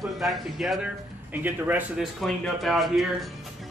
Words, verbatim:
Put back together and get the rest of this cleaned up out here.